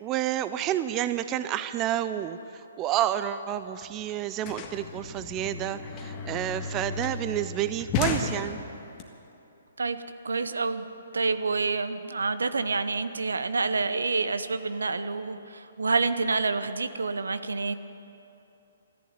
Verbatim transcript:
و وحلو يعني مكان أحلى و وأقرب وفيه زي ما قُلت لِك غرفة زيادة، آآ، فده بالنسبة لي كويس يعني. طيب كويس أوي. طيب وعادةً يعني أنتِ ناقلة إيه أسباب النقل و وهل أنتِ ناقلة لوحديكِ والّا معاكِ ناس؟